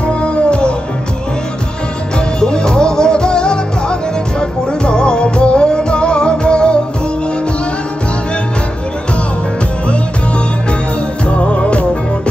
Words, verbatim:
তুমি ওগো দয়াল প্রাণের ঠাকুর নব নব